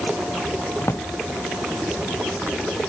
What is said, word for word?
(no speech)